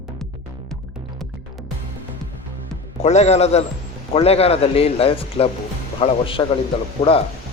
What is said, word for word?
ಕೊಳ್ಳೇಗಾಲದ ಕೊಳ್ಳೇಗಾಲದಲ್ಲಿ Lions club ಬಹಳ ವರ್ಷಗಳಿಂದಲೂ ಕೂಡ